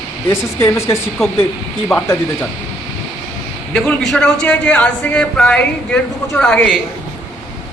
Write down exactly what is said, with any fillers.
SSK MSK শিক্ষকদের কী বার্তা দিতে চান? দেখুন, বিষয়টা হচ্ছে যে আজ থেকে প্রায় দেড় দু বছর আগে